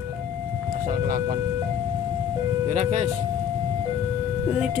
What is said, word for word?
asal kelakon. Yaudah guys, ini